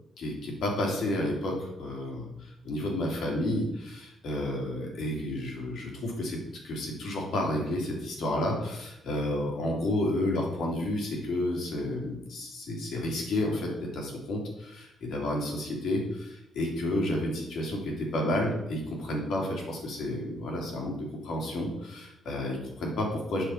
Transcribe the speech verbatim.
qui est qui est pas passé à l'époque, heu, au niveau de ma famille, heu et je je trouve que c'est que c'est toujours pas réglé cette histoire-là. Heu, en gros, eux, leur point de vue, c'est que c'est c'est c'est risqué, en fait, d'être à son compte et d'avoir une société et que j'avais une situation qui était pas mal et ils comprennent pas, en fait, je pense que c'est voilà, c'est un manque de compréhension. Heu, ils comprennent pas pourquoi je